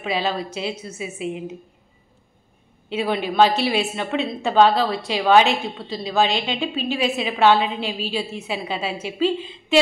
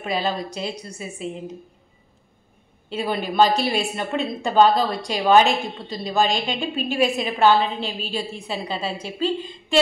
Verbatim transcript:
ఇప్పుడు ఎలా వచ్చాయో చూసేసేయండి. ఇదిగోండి మకిలి వేసినప్పుడు ఇంత బాగా వచ్చాయి. వాడే తిప్పుతుంది. వాడు ఏంటంటే పిండి వేసేటప్పుడు ఆల్రెడీ నేను వీడియో తీశాను కదా అని చెప్పి